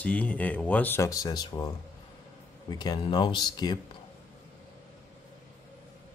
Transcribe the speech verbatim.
See, it was successful. We can now skip